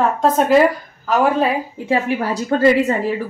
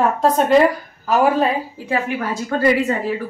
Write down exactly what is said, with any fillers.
आता सगळं आवरलंय. इथे आपली भाजी पण रेडी झाली आहे.